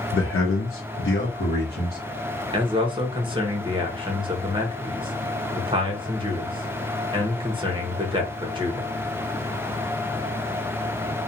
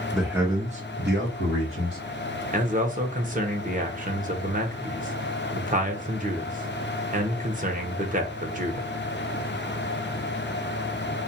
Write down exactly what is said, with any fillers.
the heavens, the upper regions, as also concerning the actions of the Maccabees, Matthias and Judas, and concerning the death of Judah.